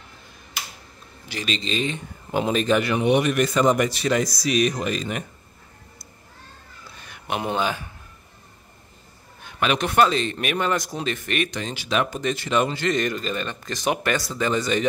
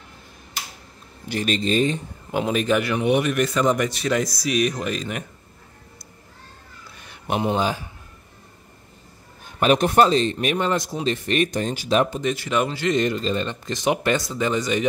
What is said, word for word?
Desliguei. Vamos ligar de novo e ver se ela vai tirar esse erro aí, né? Vamos lá. Mas é o que eu falei, mesmo elas com defeito, a gente dá pra poder tirar um dinheiro, galera. Porque só peça delas aí